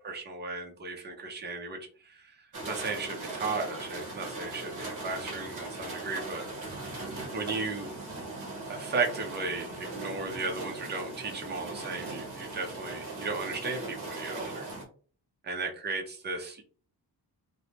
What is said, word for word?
personal way and belief in Christianity, which I'm not saying it should be taught, I'm not saying it should be in a classroom to some degree, but when you effectively ignore the other ones or don't teach them all the same, you, you definitely, you don't understand people when you get older. And that creates this